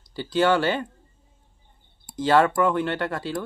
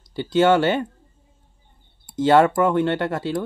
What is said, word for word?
তেতিয়াহ'লে ইয়াৰ পৰা শূন্য এটা কাটিলো